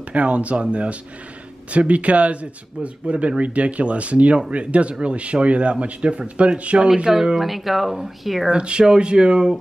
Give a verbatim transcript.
pounds on this, to because it was would have been ridiculous, and you don't it doesn't really show you that much difference, but it shows let me go, you let me go here it shows you